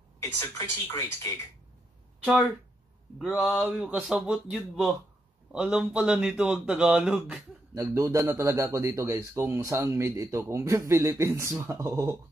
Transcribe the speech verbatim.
It's a pretty great gig. Char! Grabe, kasabot yun ba? Alam pala nito mag-Tagalog. Nagduda na talaga ako dito guys kung saan made ito, kung Philippines ba o